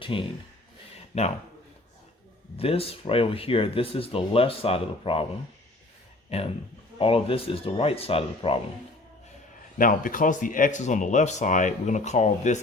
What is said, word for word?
thirteen. Now, this right over here, this is the left side of the problem, and all of this is the right side of the problem. Now, because the x is on the left side, we're going to call this